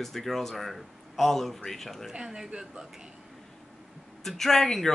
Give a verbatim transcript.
The girls are all over each other. And they're good looking. The Dragon Girl